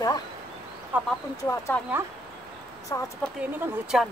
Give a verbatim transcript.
Ya, apapun cuacanya, saat seperti ini kan hujan.